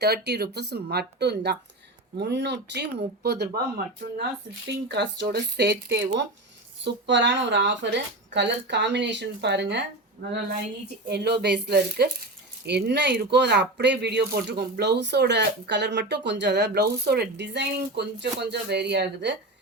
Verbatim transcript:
Thirty rupees மட்டும்தான். முந்நூற்றி முப்பது ரூபா மட்டும்தான் ஷிப்பிங் காஸ்ட்டோடு சேர்த்தேவும். சூப்பரான ஒரு ஆஃபரு. கலர் காம்பினேஷன் பாருங்கள், நல்லா லைட் எல்லோ பேஸில் இருக்குது. என்ன இருக்கோ அதை அப்படியே வீடியோ போட்டிருக்கோம். ப்ளவுஸோட கலர் மட்டும் கொஞ்சம், அதாவது ப்ளவுஸோட டிசைனிங் கொஞ்சம் கொஞ்சம் வேரி ஆகுது.